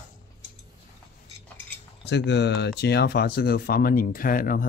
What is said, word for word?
这个减压阀这个阀门拧开，让它